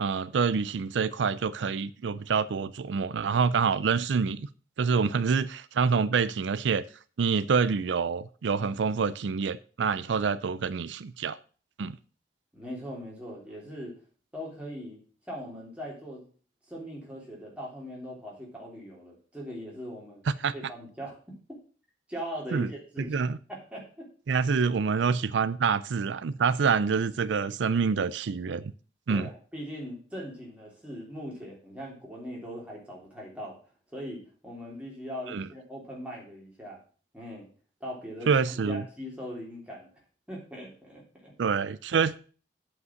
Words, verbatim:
呃，对旅行这一块就可以有比较多琢磨，然后刚好认识你，就是我们是相同背景，而且你对旅游有很丰富的经验，那以后再多跟你请教。嗯，没错没错，也是都可以。像我们在做生命科学的，到后面都跑去搞旅游了，这个也是我们非常比较骄傲的一件事情。这个应该是我们都喜欢大自然，大自然就是这个生命的起源。嗯，毕竟正经的事，目前你看国内都还找不太到，所以我们必须要先 open mind 一下，嗯，到别的国家吸收灵感。对，确